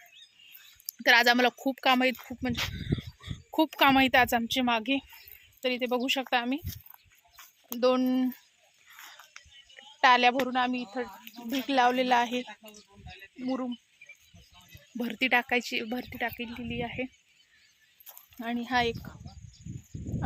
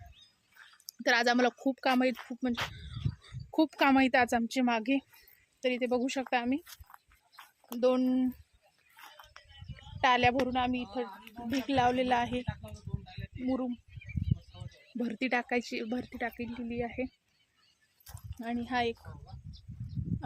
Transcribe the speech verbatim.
तर आज आम्हाला खूप कामं आहेत, खूप म्हणजे खूप कामं आहेत आज आमची मागे. तर इथे बघू शकता आम्ही दोन टाल्या भरून आम्ही इथं ढीक लावलेला आहे. मुरुम भरती टाकायची भरती टाकलेली आहे. आणि हा एक